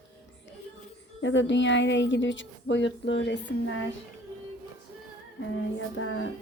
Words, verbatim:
Ya da dünya ile ilgili üç boyutlu resimler. Ee, ya da